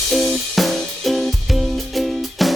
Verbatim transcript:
(no speech)